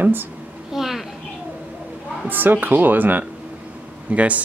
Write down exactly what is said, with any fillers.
Yeah. It's so cool, isn't it? You guys